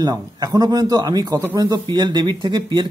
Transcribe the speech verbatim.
নাও এখনো পর্যন্ত আমি কত পর্যন্ত পিএল ডেবিট থেকে পিএল